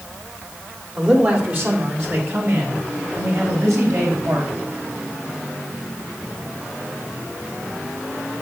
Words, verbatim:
A little after sunrise, they come in, and we have a busy day of bargaining.